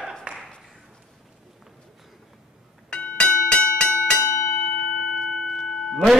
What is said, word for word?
Ladies